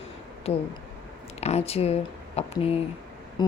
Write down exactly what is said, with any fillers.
तो आज अपने